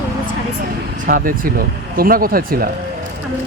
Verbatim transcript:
ছাদে ছিল। তোমরা কোথায় ছিলা?